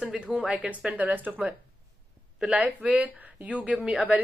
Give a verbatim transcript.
with whom I can spend the rest of my life with. You give me a very